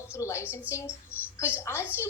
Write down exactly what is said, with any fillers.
through licensing, because as you